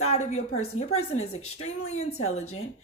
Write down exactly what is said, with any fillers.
side of your person. Your person is extremely intelligent.